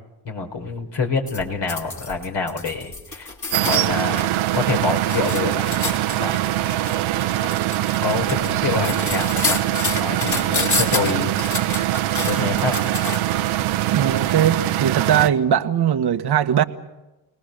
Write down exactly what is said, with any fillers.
nhưng mà cũng chưa biết là như nào làm như nào để gọi là có thể có hiệu được có thực hiệu là như nào cho tôi tôi thấy là ok thì thật ra thì bạn là người thứ hai thứ ba